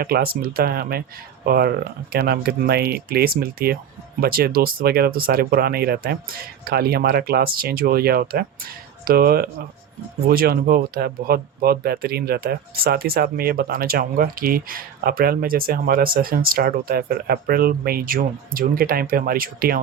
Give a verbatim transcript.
Class मिलता है हमें और क्या नाम कहते नई प्लेस मिलती है। बच्चे दोस्त वगैरह तो सारे पुराने ही रहते हैं, खाली हमारा क्लास चेंज हो गया होता है। तो वो जो अनुभव होता है बहुत बहुत बेहतरीन रहता है। साथ ही साथ मैं ये बताना चाहूँगा कि अप्रैल में जैसे हमारा सेशन स्टार्ट होता है, फिर अप्रैल मई जून जून के टाइम पे हमारी छुट्टियाँ